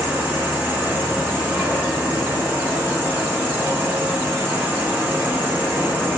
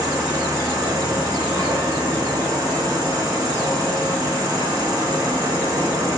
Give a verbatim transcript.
(no speech)